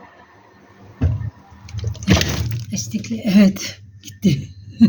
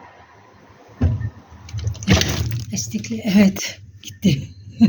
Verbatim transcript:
Lastikli, evet gitti.